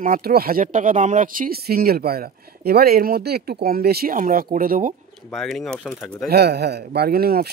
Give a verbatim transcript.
মাত্র হাজার টাকা দাম রাখছি সিঙ্গেল পায়রা। এবার এর মধ্যে একটু কম বেশি আমরা করে দেবো, বার্গেনিং অপশন থাকবে তাই? হ্যাঁ হ্যাঁ বার্গেনিং অপশন